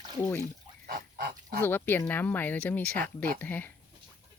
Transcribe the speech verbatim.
อุ้ยรู้สึกว่าเปลี่ยนน้ำใหม่เราจะมีฉากเด็ดแฮะ